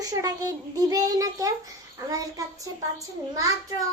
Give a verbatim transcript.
পাঁচশো টাকা দিবেই না কেউ, আমাদের কাছে পাচ্ছেন মাত্র